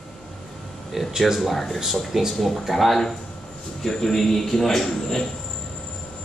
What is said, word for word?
É Cheslager, só que tem espuma pra caralho, porque a torneirinha aqui não ajuda, né?